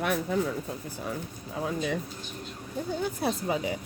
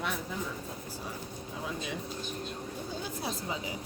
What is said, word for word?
Van Vanman focus on. I wonder. Let's ask about it.